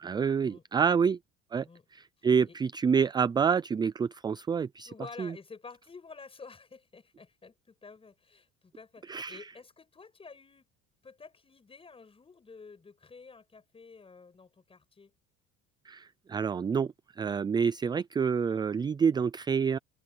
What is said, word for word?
Ah oui, oui, oui. Ah oui, ouais Mmh et et puis tu mets ABBA, tu mets Claude François et puis c'est parti, Voilà hein. et c'est parti pour la soirée. Tout à fait, tout à fait et est-ce que toi tu as eu peut-être l'idée un jour de de créer un café, heu, dans ton quartier? Alors non, heu, mais c'est vrai que l'idée d'en créer un